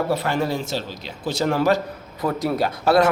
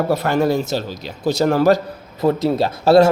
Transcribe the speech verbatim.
आपका final answer हो गया क्वेश्चन नंबर फोर्टीन का। अगर हम